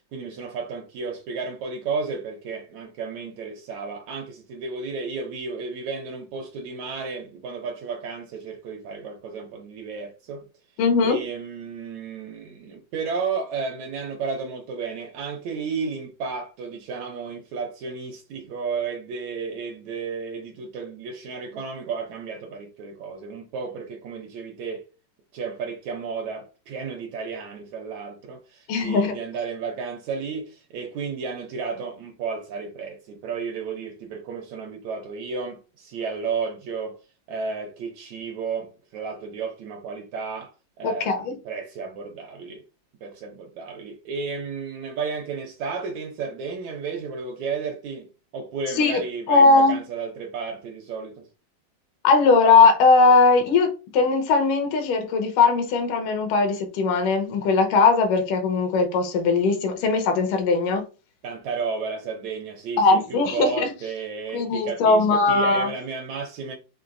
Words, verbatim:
Quindi mi sono fatto anch'io spiegare un po' di cose perché anche a me interessava, anche se ti devo dire io vivo, vivendo in un posto di mare, quando faccio vacanze cerco di fare qualcosa un po' di diverso. Mhm. E, mm, però eh, me ne hanno parlato molto bene. Anche lì l'impatto, diciamo, inflazionistico e, de- e de- e di tutto lo scenario economico ha cambiato parecchio le cose. Un po' perché, come dicevi te, c'è parecchia moda, pieno di italiani, fra l'altro, di, di andare in vacanza lì e quindi hanno tirato un po' a alzare i prezzi. Però io devo dirti, per come sono abituato io, sia alloggio eh, che cibo, fra l'altro di ottima qualità, Ok. eh, prezzi abbordabili. Prezzi abbordabili. E mm, vai anche in estate, te in Sardegna invece, volevo chiederti, oppure Sì, magari vai in eh, vacanza da altre parti di solito? allora, eh, io tendenzialmente cerco di farmi sempre almeno un paio di settimane in quella casa perché comunque il posto è bellissimo. Sei mai stato in Sardegna? Tanta roba la Sardegna, sì, Eh sì, più sì, volte, eh, ti quindi capisco, ti, è insomma, la mia massima